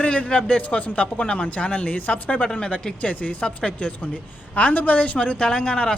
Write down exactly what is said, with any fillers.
Related updates కోసం తప్పకుండా మన ఛానల్ని సబ్స్క్రైబ్ బటన్ మీద క్లిక్ చేసి సబ్స్క్రైబ్ చేసుకోండి. ఆంధ్రప్రదేశ్ మరియు తెలంగాణ